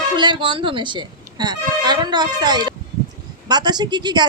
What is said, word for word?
ফুলের গন্ধ মেশে। হ্যাঁ, কার্বন ডাই অক্সাইড। বাতাসে কি কি গ্যাস